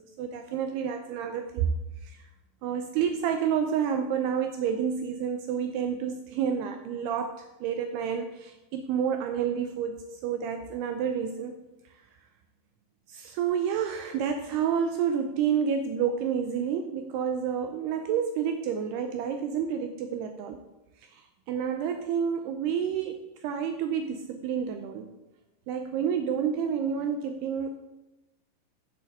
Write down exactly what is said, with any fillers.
So definitely that's another thing. Uh, sleep cycle also hamper. Now it's wedding season, so we tend to stay a na- lot late at night and eat more unhealthy foods. So that's another reason. So yeah, that's how also routine gets broken easily because uh, nothing is predictable, right? Life isn't predictable at all. Another thing, we try to be disciplined alone. Like when we don't have anyone keeping